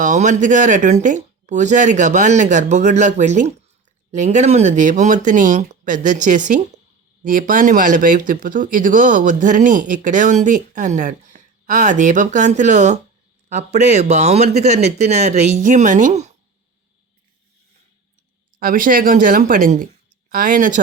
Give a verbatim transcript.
బావమరిది గారు అటుంటే పూజారి గబాలని గర్భగుడిలోకి వెళ్ళి లింగడి ముందు దీపమొత్తిని పెద్ద చేసి దీపాన్ని వాళ్ళ వైపు తిప్పుతూ, ఇదిగో ఉద్ధరిణి ఇక్కడే ఉంది అన్నాడు. ఆ దీపపు కాంతిలో అప్పుడే బావమరిది గారు నెత్తిన రెయ్యమని అభిషేకం జలం పడింది. ఆయన